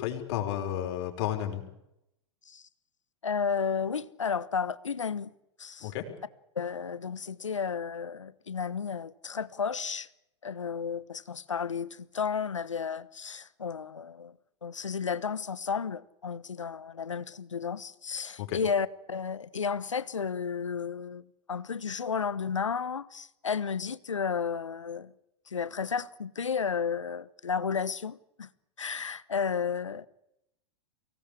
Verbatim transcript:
Oui, par, heu, par un ami. Heu, oui, alors par une amie. OK. Heu, donc c'était, heu, une amie, heu, très proche, heu, parce qu'on se parlait tout le temps. On avait, heu, on on faisait de la danse ensemble. On était dans la même troupe de danse et OK. heu et en fait, heu, un peu du jour au lendemain, elle me dit que, heu, qu'elle préfère couper, heu, la relation. Heu